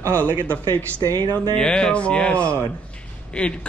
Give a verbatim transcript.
Oh, look at the fake stain on there. Yes, Come yes. on. It